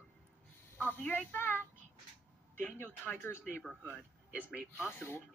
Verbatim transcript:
I'll be right back. Daniel Tiger's Neighborhood is made possible